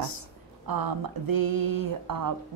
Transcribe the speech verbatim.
Um, the uh,